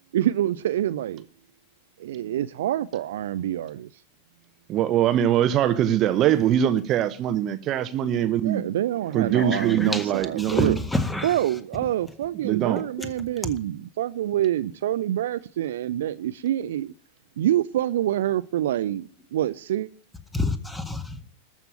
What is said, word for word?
You know what I'm saying? Like, it's hard for R and B artists. Well, well, I mean, well, it's hard because he's that label. He's under Cash Money, man. Cash Money ain't really yeah, they don't produce really no like, you know. Bro, uh, fucking Birdman been fucking with Toni Braxton, and that she, you fucking with her for like what six?